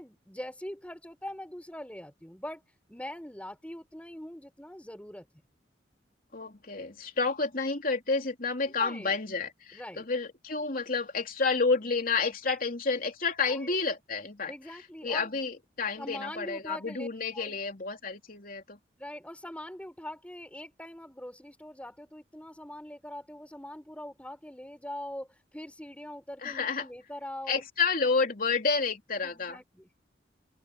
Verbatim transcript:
जैसे ही खर्च होता है मैं दूसरा ले आती हूँ, बट मैं लाती उतना ही हूँ जितना ज़रूरत है। ओके, स्टॉक उतना ही करते हैं जितना में काम राइट, बन जाए। तो राइट, फिर क्यों मतलब एक्स्ट्रा लोड लेना, एक्स्ट्रा टेंशन, एक्स्ट्रा टाइम भी राइट, लगता है इनफैक्ट एग्ज़ैक्टली कि और अभी टाइम देना सामान भी पड़ेगा, उठा अभी के ले ढूँढने के आओ लिए बहुत सारी चीज़ें हैं तो। राइट और सामान भी उठा के एक टाइम आप ग्रोसरी स्टोर जाते हो तो इतना सामान लेकर आते हो, वो सामान पूरा उठा के ले जाओ, फिर सीढ़ियाँ उतर के नीचे लेकर आओ। एक्स्ट्रा लोड, बर्डन एक तरह का। एग्ज़ैक्टली,